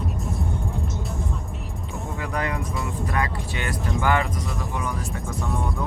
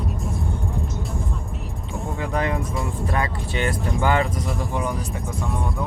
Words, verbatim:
Opowiadając wam w trakcie, jestem bardzo zadowolony z tego samochodu.